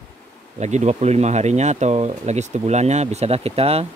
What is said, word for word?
lagi dua puluh lima harinya atau lagi satu bulannya bisa dah kita